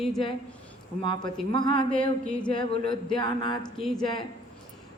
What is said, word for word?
की जय, उमापति महादेव की जय, बोलो दयानाथ की जय।